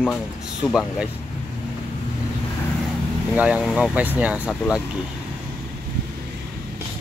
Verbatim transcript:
Memang Subang guys, tinggal yang no face nya satu lagi.